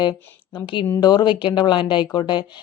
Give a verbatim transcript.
നമുക്ക് ഇൻഡോർ വെക്കേണ്ട പ്ലാന്റ് ആയിക്കോട്ടെ